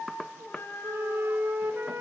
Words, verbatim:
(no speech)